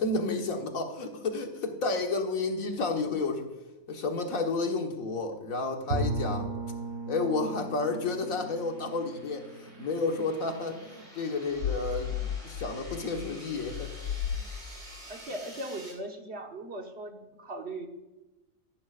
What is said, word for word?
真的没想到带一个录音机上去会有什么太多的用途。然后他一讲，哎，我还反而觉得他很有道理，没有说他这个这个想的不切实际。而且而且我觉得是这样，如果说你不考虑